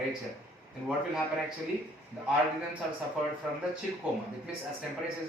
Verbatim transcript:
temperature. Then what will happen actually? The ordnance are suffered from the chill coma. That means as temperature is